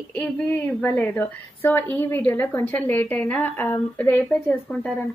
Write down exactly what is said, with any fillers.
ఇవి ఇవ్వలేదు. సో ఈ వీడియోలో కొంచెం లేట్ అయినా రేపే చేసుకుంటారనుకుంటున్నాను.